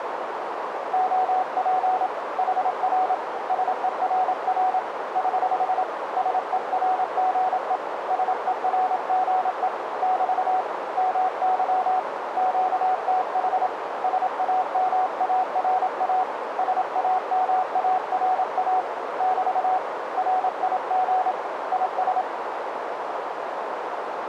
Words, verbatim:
(no speech)